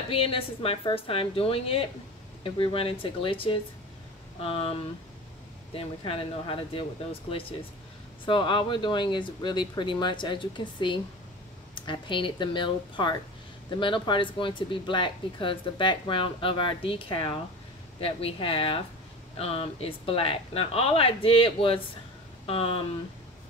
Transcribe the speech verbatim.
Being this is my first time doing it, if we run into glitches, um, then we kind of know how to deal with those glitches. So all we're doing is really pretty much, as you can see, I painted the middle part. The middle part is going to be black because the background of our decal that we have um, is black. Now all I did was um,